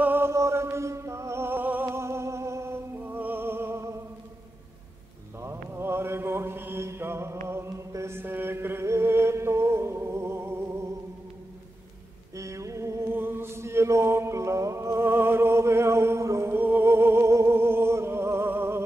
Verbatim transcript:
Largo gigante secreto y un cielo claro de aurora.